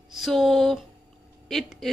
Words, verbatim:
So it is